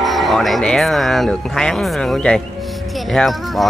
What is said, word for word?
Bò này đẻ được tháng của chị, thấy không? Bò